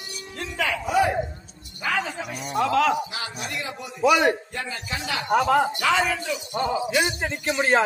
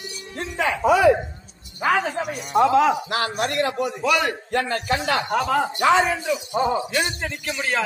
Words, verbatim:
இந்த ஆமா நான் வருகிற போது போது என்னை கண்டா ஆமா யார் என்றும் எதிர்த்து நிற்க முடியாது.